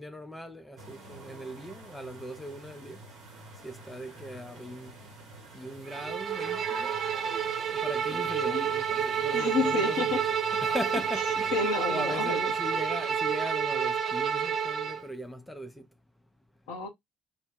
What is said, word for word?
día normal, así en el día, a las doce, una del día, si está de que a veintiún grados, veinte, para ti es frío. Sí, no, o a veces sí llega, sí llega como a los quince, pero ya más tardecito. Oh.